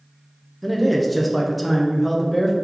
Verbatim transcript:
And it is just like the time you held the bear